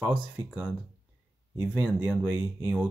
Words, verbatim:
falsificando e vendendo aí em outro